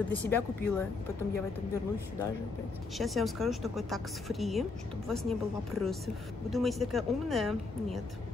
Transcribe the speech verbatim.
Для себя купила, и потом я в этом вернусь сюда же опять. Сейчас я вам скажу, что такое tax-free, чтобы у вас не было вопросов. Вы думаете, такая умная? Нет.